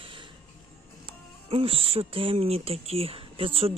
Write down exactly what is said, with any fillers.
Ось темні такі. п'ятсот